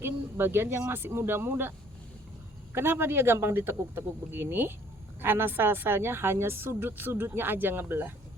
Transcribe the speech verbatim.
Mungkin bagian yang masih muda-muda. Kenapa dia gampang ditekuk-tekuk begini? Karena sel-selnya hanya sudut-sudutnya aja ngebelah.